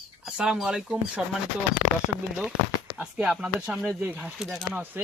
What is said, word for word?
আসসালামু আলাইকুম সম্মানিত দর্শকবৃন্দ, আজকে আপনাদের সামনে যে ঘাসটি দেখানো হচ্ছে